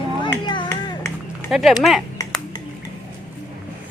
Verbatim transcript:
Thật rồi mẹ.